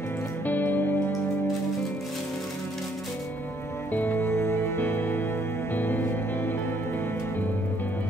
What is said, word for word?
(no speech)